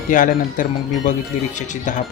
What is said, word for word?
ती आल्यानंतर मग मी बघितली रिक्षाची दहा